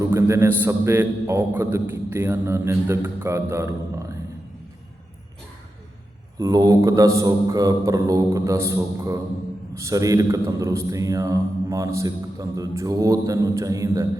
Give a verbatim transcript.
ਉਹ ਕਹਿੰਦੇ ਨੇ ਸਭੇ ਔਖਦ ਕੀਤੇ ਹਨ ਨਿੰਦਕ ਕਾ ਦਾਰੂ ਨਾ ਹੈ। ਲੋਕ ਦਾ ਸੁੱਖ ਪਰਲੋਕ ਦਾ ਸੁੱਖ, ਸਰੀਰਕ ਤੰਦਰੁਸਤੀਆਂ, ਮਾਨਸਿਕ ਤੰਦਰ ਜੋ ਤੈਨੂੰ ਚਾਹੀਦਾ